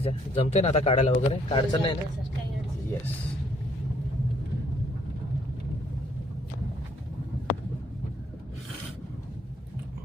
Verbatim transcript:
जमतोय ना आता काढायला वगैरे, काढचं नाही ना? येस.